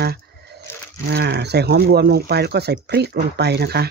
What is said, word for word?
อ่าใส่หอมรวมลงไปแล้วก็ใส่พริกลงไปนะคะ